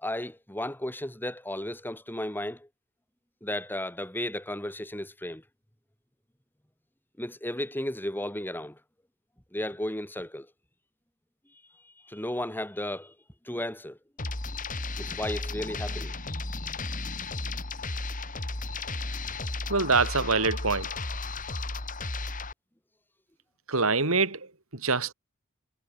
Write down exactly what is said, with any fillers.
I one questions that always comes to my mind, that uh, the way the conversation is framed means everything is revolving around. They are going in circles. So no one have the true answer. It's why it's really happening. Well, that's a valid point. Climate just